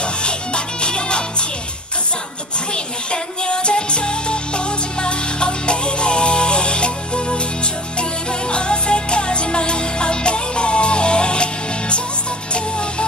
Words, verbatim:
많이 필요 없지 Cause I'm the queen 딴 여자 쳐다보지 마 Oh baby 조금은 어색하지만 Oh baby Just